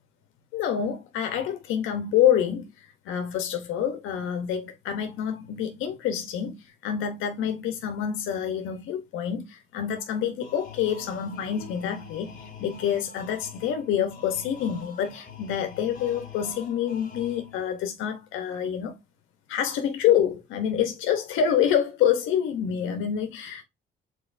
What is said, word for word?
No, I, I don't think I'm boring. Uh, first of all, uh, like I might not be interesting, and that that might be someone's uh, you know viewpoint, and that's completely okay if someone finds me that way because uh, that's their way of perceiving me. But that their way of perceiving me uh, does not uh, you know has to be true. I mean, it's just their way of perceiving me. I mean, like